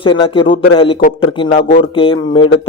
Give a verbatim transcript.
सेना के रुद्र हेलीकॉप्टर की नागौर के मेड़ता